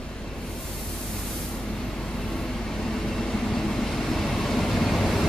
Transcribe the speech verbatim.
(no speech)